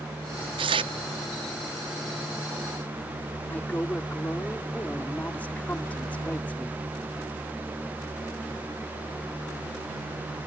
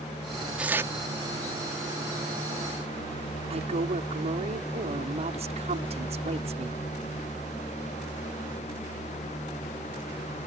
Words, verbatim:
A good or glowing or modest contents waits me.